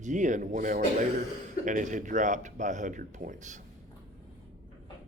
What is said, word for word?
Again, one hour later, and it had dropped by one hundred points.